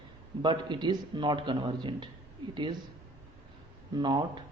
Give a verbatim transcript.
but it is not convergent. It is not